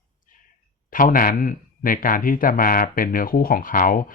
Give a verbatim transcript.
เท่านั้นในการที่จะมาเป็นเนื้อคู่ของเขา